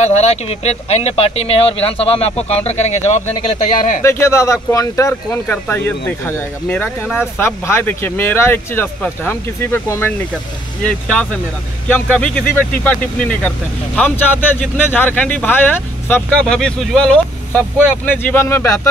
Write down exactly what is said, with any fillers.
धारा के विपरीत अन्य पार्टी में है और विधानसभा में आपको काउंटर करेंगे, जवाब देने के लिए तैयार हैं? देखिए दादा, काउंटर कौन करता है ये देखा जाएगा। मेरा कहना है सब भाई, देखिए मेरा एक चीज स्पष्ट है, हम किसी पे कमेंट नहीं करते। ये इतिहास है मेरा कि हम कभी किसी पे टिप्पा टिप्पणी नहीं करते। हम चाहते हैं जितने झारखंडी भाई हैं सबका भविष्य उज्जवल हो, सबको अपने जीवन में बेहतर